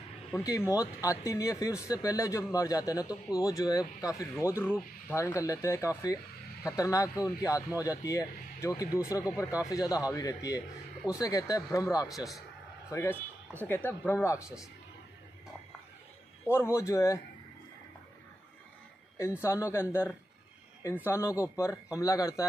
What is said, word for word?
उनकी मौत आती नहीं है, फिर उससे पहले जो मर जाते हैं ना तो वो जो है काफ़ी रौद्र रूप धारण कर लेते हैं, काफ़ी ख़तरनाक उनकी आत्मा हो जाती है जो कि दूसरों के ऊपर काफ़ी ज़्यादा हावी रहती है। उसे कहता है ब्रह्म राक्षस, सॉरी गाइस, उसे कहता है ब्रह्म राक्षस। और वो जो है इंसानों के अंदर इंसानों के ऊपर हमला करता है।